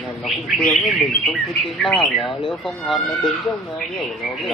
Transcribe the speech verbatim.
Nó cũng sướng với mình, không thích cái mảng nó, nếu không hot nó đứng trong nó hiểu nó